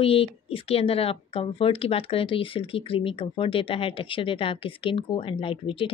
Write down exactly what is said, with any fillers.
तो ये इसके अंदर आप कंफर्ट की बात करें तो ये सिल्की क्रीमी कंफर्ट देता है, टेक्सचर देता है आपकी स्किन को एंड लाइट वेटेड